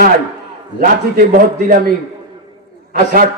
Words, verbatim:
লাঠিতে ভোট দিলামই আষাঢ়